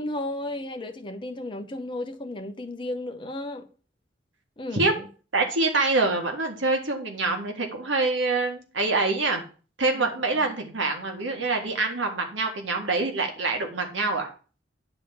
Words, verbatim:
thôi, hai đứa chỉ nhắn tin trong nhóm chung thôi chứ không nhắn tin riêng nữa. Ừ. Khiếp, đã chia tay rồi mà vẫn còn chơi chung cái nhóm này, thấy cũng hơi ấy ấy nhỉ. Thêm vẫn mấy lần thỉnh thoảng mà ví dụ như là đi ăn họp mặt nhau cái nhóm đấy thì lại lại đụng mặt nhau à?